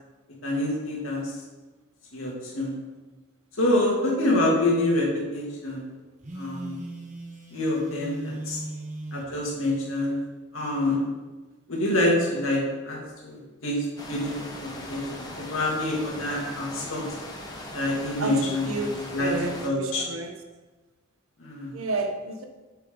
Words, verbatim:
you can easily dance to your tune. So talking about building reputation, um, few of them that I've just mentioned. Um, would you like to like add to this building reputation? Or probably other uh, stuff that I did How to mention, build would you like to your touch? reputation, right? Mm. Yeah, it's